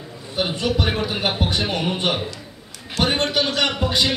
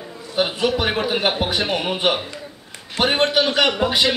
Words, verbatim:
तर जो परिवर्तनका पक्षमा हुनुहुन्छ परिवर्तनका पक्ष